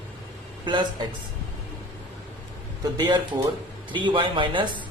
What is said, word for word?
plus x. So therefore three y minus